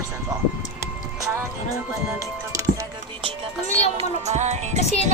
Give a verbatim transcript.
Ano ko malamig kapag sa gabi di ka kasi kumain. Kasi